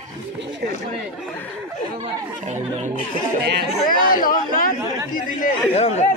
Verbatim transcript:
Ayan.